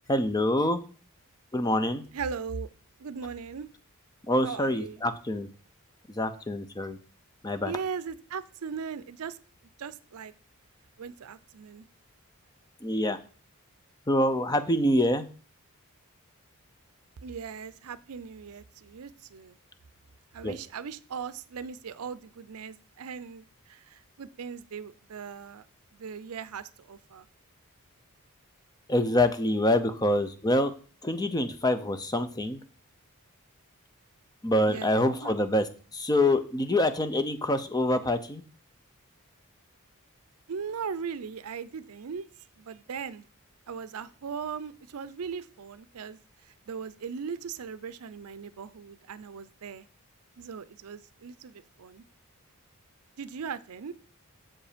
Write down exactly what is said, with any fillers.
Hello. Good morning. Hello, good morning. Oh, How are sorry, it's you? afternoon. It's afternoon. Sorry, my bad. Yes, it's afternoon. It just just like went to afternoon. Yeah. So happy New Year. Yes, happy new year to you too. I wish Yes. I wish us, let me say all the goodness and good things the the the year has to offer. Exactly. Why? Because well, twenty twenty-five was something, but I hope Yes. for the best. So, did you attend any crossover party? Not really, I didn't. But then I was at home. It was really fun because there was a little celebration in my neighborhood and I was there. So it was a little bit fun. Did you attend?